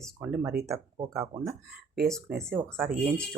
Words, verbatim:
వేసుకోండి, మరీ తక్కువ కాకుండా వేసుకునేసి ఒకసారి వేయించి